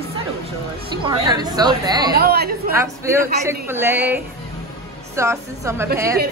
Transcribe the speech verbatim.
I said it was yours. She want her shirt so bad. No, I just want I spilled Chick-fil-A sauces on my pants.